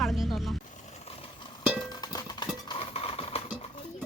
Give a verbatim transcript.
കളഞ്ഞു തന്നു.